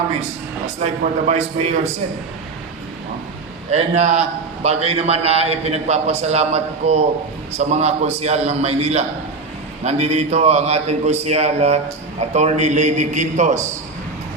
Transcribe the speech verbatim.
It's like what the Vice Mayor said. And uh, bagay naman na ipinagpapasalamat ko sa mga konsyal ng Maynila. Nandito ang ating konsyal, uh, Attorney Lady Quintos.